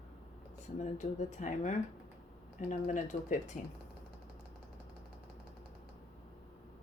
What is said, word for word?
So I'm going to do the timer, and I'm going to do fifteen.